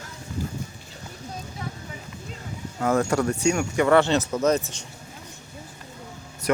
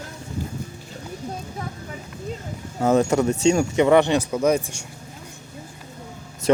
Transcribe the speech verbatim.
Але традиційно таке враження складається, що